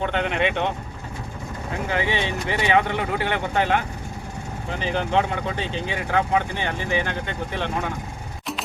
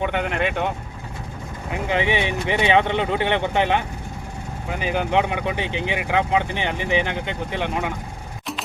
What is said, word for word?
ಕೊಡ್ತಾ ಇದ್ದಾನೆ ರೇಟು. ಹಂಗಾಗಿ ಇನ್ನು ಬೇರೆ ಯಾವುದ್ರಲ್ಲೂ ಡ್ಯೂಟಿಗಳೇ ಗೊತ್ತಾಯಿಲ್ಲ. ಬನ್ನಿ ಇದೊಂದು ಲೋಡ್ ಮಾಡಿಕೊಂಡು ಈ ಕೆಂಗೇರಿ ಡ್ರಾಪ್ ಮಾಡ್ತೀನಿ. ಅಲ್ಲಿಂದ ಏನಾಗುತ್ತೆ ಗೊತ್ತಿಲ್ಲ, ನೋಡೋಣ.